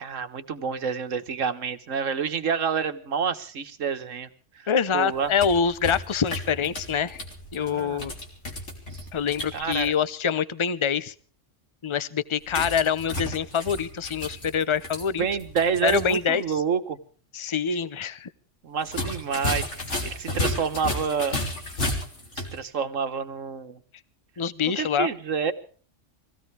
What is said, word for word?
Ah, muito bons desenhos de antigamente, né, velho? Hoje em dia a galera mal assiste desenho. Exato. Pô, é, os gráficos são diferentes, né? Eu, eu lembro cara, que eu assistia muito Ben dez no S B T. Cara, era o meu desenho favorito, assim, meu super-herói favorito. Ben dez era o Ben dez. Louco. Sim. Massa demais. Ele se transformava... Se transformava no... Nos bichos lá. Quiser.